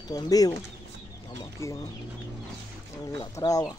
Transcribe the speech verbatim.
Esto en vivo. Estamos aquí en, en la traba.